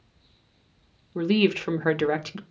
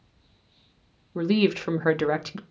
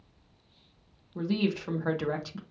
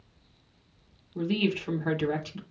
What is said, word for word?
Relieved from her direct